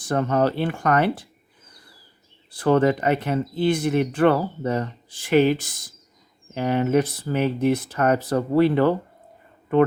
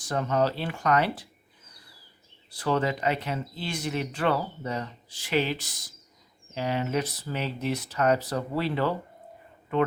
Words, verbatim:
somehow inclined so that I can easily draw the shades. And let's make these types of window